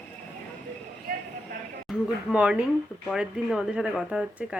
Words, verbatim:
Good morning. তো পরের দিন তোমাদের সাথে কথা হচ্ছে।